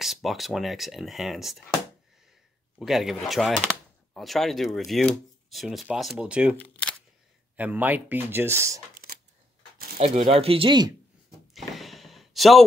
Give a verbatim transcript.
Xbox One X Enhanced. We got to give it a try. I'll try to do a review as soon as possible too. It might be just a good R P G. So